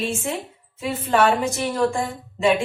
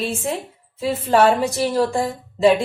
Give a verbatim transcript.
से फिर फ्लावर में चेंज होता है, दैट